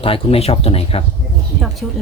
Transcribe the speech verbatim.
ท้ายคุณแม่ชอบตัวไหนครับชอบชุด